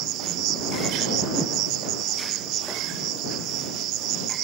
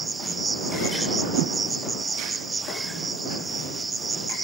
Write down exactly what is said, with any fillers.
(no speech)